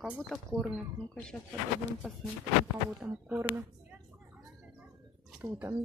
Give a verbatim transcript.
Кого-то кормят. Ну-ка, сейчас подойдем, посмотрим, кого там кормят. Кто там?